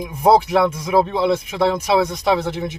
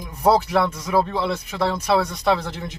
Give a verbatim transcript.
Vogtland zrobił, ale sprzedają całe zestawy za dziewięć